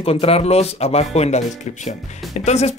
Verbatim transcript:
encontrarlos abajo en la descripción. Entonces,